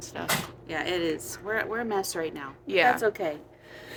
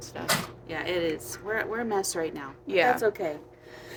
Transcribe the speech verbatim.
stuff. Yeah, it is. We're we're a mess right now. Yeah, that's okay.